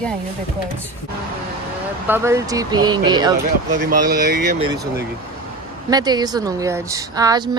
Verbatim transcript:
आएंगे देखो आज बबल टी पियेंगे। अब अपना दिमाग लगाएगी या मेरी सुनेगी? मैं तेरी सुनूंगी आज। आज मैं